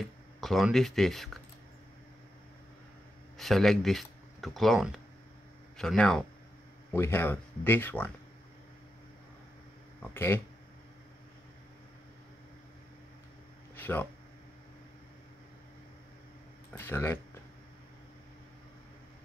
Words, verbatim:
clone this disk, select this to clone. So now we have this one. Okay, so select